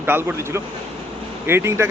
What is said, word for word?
ডাল করে দিয়েছিল। এডিটিংটা